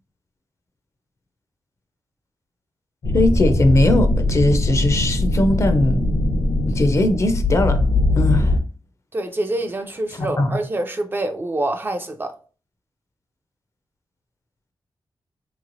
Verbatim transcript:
所以姐姐没有，姐姐只是失踪，但姐姐已经死掉了。嗯，对，姐姐已经去世了，而且是被我害死的。